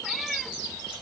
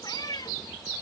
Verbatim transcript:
(no speech)